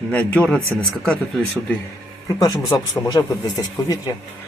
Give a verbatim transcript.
Не дергатися, не скакати туди-сюди. При першому запуску може випадатись десь повітря,